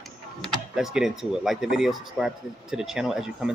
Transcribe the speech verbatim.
let's get into it. Like the video, subscribe to the, to the channel as you come in.